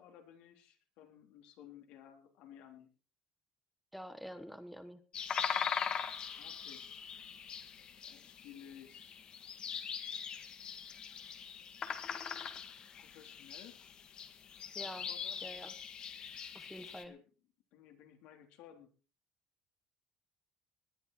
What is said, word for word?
oder bin ich schon so ein eher Ami-Ami? Ja, eher ein Ami-Ami. Okay. Dann spiele ich professionell. Ja, ja, ja. Auf jeden Fall. Okay. Bin ich, bin ich Michael Jordan?